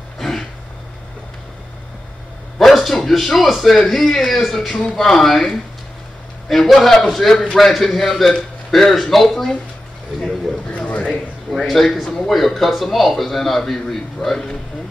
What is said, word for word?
Verse two, Yeshua said, he is the true vine. And what happens to every branch in him that bears no fruit? Takes them away or cuts them off, as N I V reads, right? Mm-hmm.